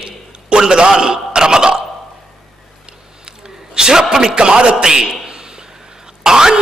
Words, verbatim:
ஒன்றுதான் ரமதான். சிறப்புமிக்க மாதத்தை ஆண்